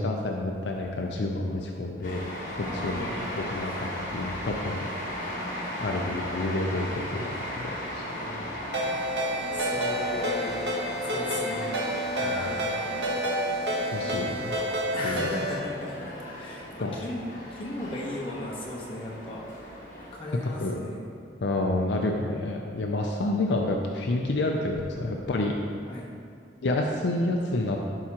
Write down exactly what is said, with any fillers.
さんさいもったいないからじゅうまんぶち込んでこっちをごじゅうまんって言ったとある意味揺れることですね。ああ、なるよね。いや、マッサージガンがピンキリあるというかさ、やっぱり安いやつになっ